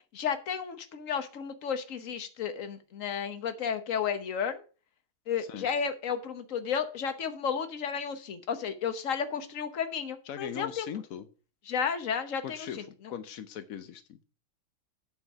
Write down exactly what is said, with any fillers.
Já tem um dos melhores promotores que existe na Inglaterra, que é o Eddie Hearn. Uh, já é, é o promotor dele, já teve uma luta e já ganhou um cinto. Ou seja, ele está-lhe a construir o caminho. Já Mas ganhou um tem... cinto? Já, já, já quantos, tem um cinto. Quantos cintos é que existem?